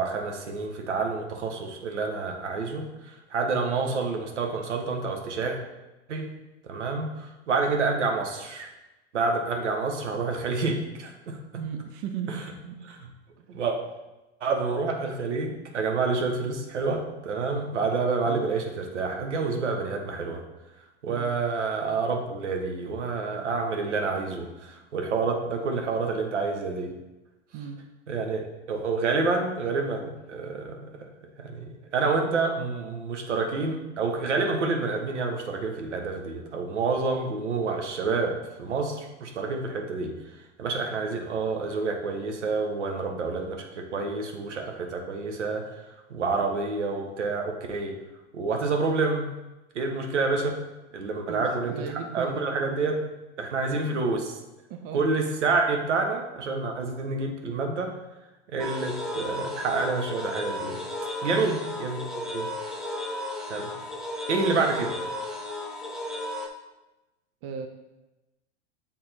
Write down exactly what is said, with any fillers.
خمس سنين في تعلم التخصص اللي انا عايزه لحد لما اوصل لمستوى كونسلتنت او استشاري. تمام. وبعد كده ارجع مصر. بعد ما ارجع مصر هروح الخليج. بعد ما اروح الخليج اجمع لي شويه فلوس حلوه. تمام. بعدها بقى معلم العيشه ترتاح، اتجوز بقى بني ادمه حلوه واربي ولادي واعمل اللي انا عايزه والحوارات ده، كل الحوارات اللي انت عايزها دي. يعني غالبا غالبا يعني انا وانت مشتركين، او غالبا كل البني ادمين يعني مشتركين في الاهداف دي، او معظم جموع الشباب في مصر مشتركين في الحته دي. يا باشا احنا عايزين اه زوجه كويسه ونربي اولادنا بشكل كويس وشقه في حته كويسه وعربيه وبتاع. اوكي، وات از بروبلم؟ ايه المشكله يا باشا؟ اللي ما بنعرفه ان انتوا تحققوا كل الحاجات ديت. احنا عايزين فلوس. كل السعي بتاعنا عشان عايزين نجيب الماده اللي تحقق لنا الشغل الحاجات دي. جميل جميل. اوكي تمام. ايه اللي بعد كده؟